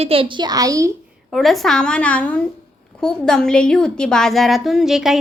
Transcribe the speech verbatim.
त्याची आई एवढं सामान आणून खूप दमलेली होती बाजारातून जे काही